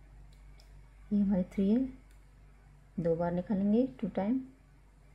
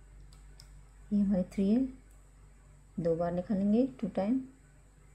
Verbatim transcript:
ये हमारी थ्री है, दो बार निकालेंगे टू टाइम,